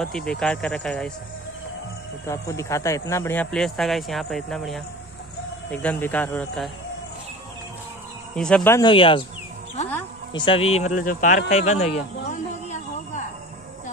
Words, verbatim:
बहुत ही बेकार कर रखा है गाइस। तो आपको दिखाता है, इतना बढ़िया प्लेस था गाइस यहाँ पर, इतना बढ़िया एकदम बेकार हो रखा है। ये सब बंद हो गया अब, ये सब ही मतलब जो पार्क था ये बंद हो गया।